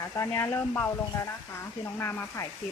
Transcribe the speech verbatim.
ตอนนี้เริ่มเบาลงแล้วนะคะที่น้องนามาถ่ายคลิป